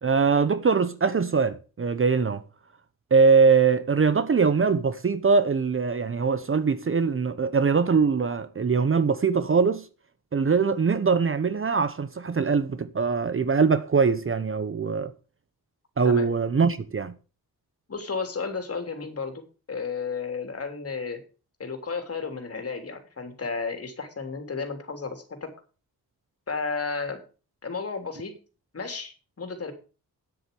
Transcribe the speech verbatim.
آه دكتور، آخر سؤال آه جاي لنا اهو. آه الرياضات اليومية البسيطة اللي يعني هو السؤال بيتسأل إن الرياضات ال- اليومية البسيطة خالص اللي نقدر نعملها عشان صحة القلب تبقى يبقى قلبك كويس يعني أو تمام. أو نشط يعني. بص، هو السؤال ده سؤال جميل برضو، آه لأن الوقاية خير من العلاج. يعني فأنت يستحسن إن أنت دايما تحافظ على صحتك. فالموضوع بسيط، مشي مدة